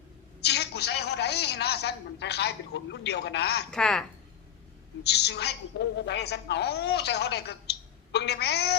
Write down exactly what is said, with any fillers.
จะให้กูใช้เขาได้นะสันมันคล้ายๆเป็นคนรุ่นเดียวกันนะค่ะจะซื้อให้กูใช้เขาได้สันอ๋อใช้เขาได้ก็เบิ่งได้ไหม